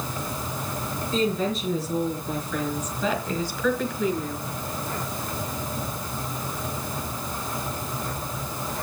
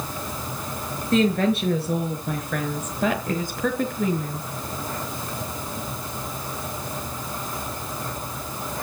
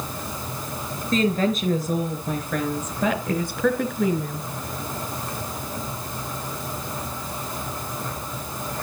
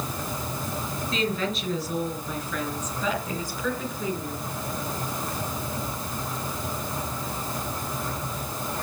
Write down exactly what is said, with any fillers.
The invention is old, my friends, but it is perfectly new.